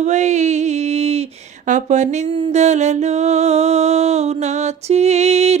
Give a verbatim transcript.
అపనిందలలో నా